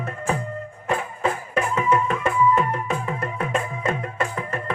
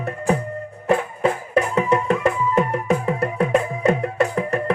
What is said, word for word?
(no speech)